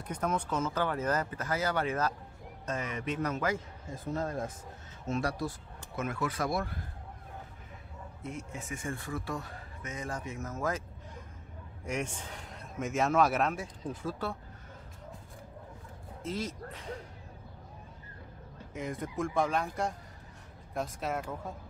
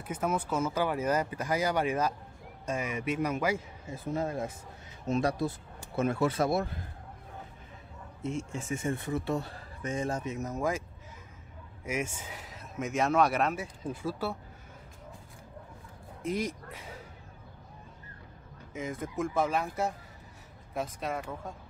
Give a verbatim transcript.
Aquí estamos con otra variedad de pitahaya, variedad eh, Vietnam White. Es una de las undatus con mejor sabor. Y este es el fruto de la Vietnam White. Es mediano a grande el fruto. Y es de pulpa blanca, cáscara roja.